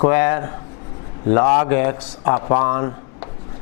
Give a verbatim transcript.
square log x upon